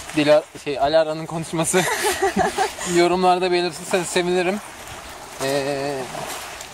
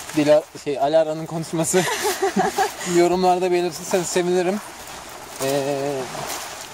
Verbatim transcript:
Dila, şey, Alara'nın konuşması yorumlarda belirtirseniz sevinirim. Ee,